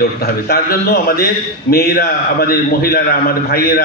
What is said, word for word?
করতে হবে। তার জন্য আমাদের মেয়েরা, আমাদের মহিলারা, আমাদের ভাইয়েরা